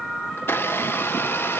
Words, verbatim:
(no speech)